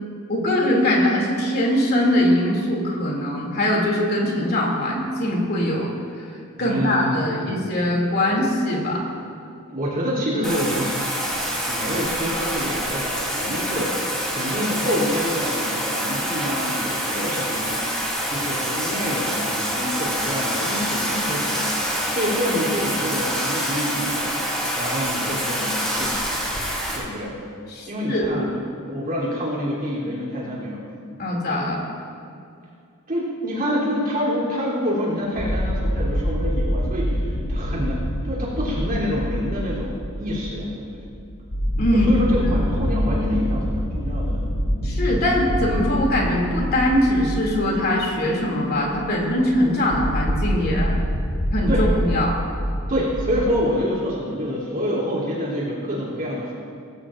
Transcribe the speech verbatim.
我个人感觉还是天生的因素可能，还有就是跟成长环境会有更大的一嗯。些关系吧。我觉得气质这个东西啊，没有天生的一个纯粹的，肯定是后天的你的环境啊，你的学习，就是室内环境各种各样的因素提升起来，最后你会有这种强行的影响，然后你会变成一个气质，对不对？因为你是。看，我不知道你看过那个电影《人形泰坦》没有？哦，咋了？就你看，就是他如他如果说你像泰山，他从小就生活在野外，所以他很难，就他不存在那种人的那种意识呀，对不对？就所以说这个环后天环境的影响是很重要的。是，但怎么说，我感觉不单只是说他学什么吧，他本身成长的环境也很重对要。对，所以说我又说什么，就是所有后天的这个各种各样的